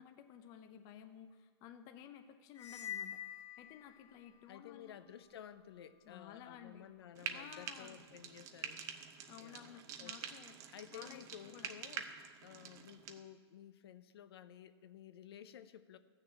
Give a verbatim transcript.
అంటే కొంచెం వాళ్ళకి భయము, అంతగా ఏం ఎఫెక్షన్ ఉండదనమాట. అయితే నాకిట్లా ఈ టూర్ అయితే వల్ల మీరు అదృష్టవంతులే. ఆహ్, చాలా అండి. అమ్మమ్మ, నానమ్మ ఆ! ఇద్దరితో స్పెండ్ చేశారు. అవునవును. ఓకే. నాకు అయితే చాలా మీ ఇష్టం కూడా. టూర్‌లో ఆహ్, మీకు మీ ఫ్రెండ్స్‌లో గాని, మీ రిలేషన్‌షిప్‌లో